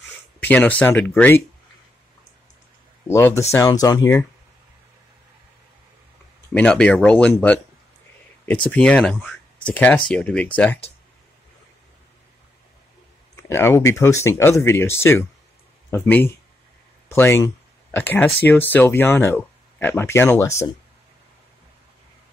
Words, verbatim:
Piano sounded great. Love the sounds on here. May not be a Roland, but it's a piano. It's a Casio, to be exact. And I will be posting other videos, too, of me playing a Casio Silviano at my piano lesson.